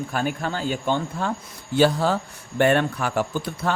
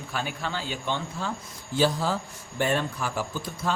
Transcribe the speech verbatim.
खाने खाना। यह कौन था? यह बैरम खां का पुत्र था।